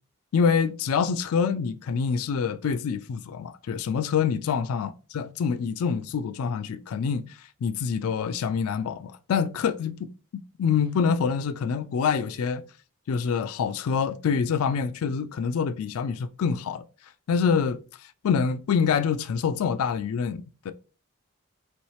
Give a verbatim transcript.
因为只要是车，你肯定是对自己负责嘛，就是什么车你撞上这这么以这种速度撞上去，肯定你自己都小命难保嘛。但客不，嗯，不能否认是可能国外有些就是好车，对于这方面确实可能做的比小米是更好的，但是不能不应该就是承受这么大的舆论的